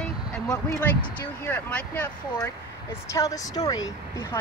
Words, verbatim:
And what we like to do here at Mike Nat Ford is tell the story behind